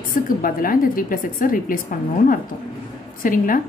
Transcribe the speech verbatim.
x க்கு பதிலா இந்த three plus x ரீப்ளேஸ் பண்ணனும்னு அர்த்தம். சரிங்களா?